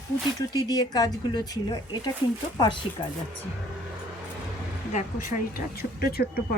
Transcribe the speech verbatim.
পুঁতি টুতি দিয়ে কাজগুলো ছিল, এটা কিন্তু ফার্সি কাজ আছে। দেখো শাড়িটা ছোট্ট ছোট্ট